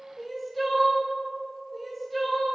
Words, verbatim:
Please don't. Please don't.